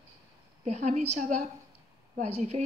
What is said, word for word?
به همین سبب وظیفه